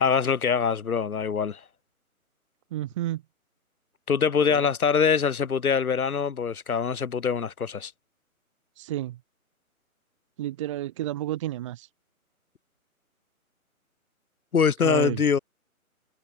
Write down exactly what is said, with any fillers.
Hagas lo que hagas, bro, da igual. Uh-huh. Tú te puteas las tardes, él se putea el verano, pues cada uno se putea unas cosas. Sí. Literal, es que tampoco tiene más. Pues nada, tío.